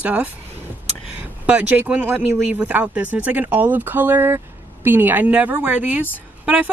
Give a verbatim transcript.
stuff, but Jake wouldn't let me leave without this, and it's like an olive color beanie. I never wear these, but I felt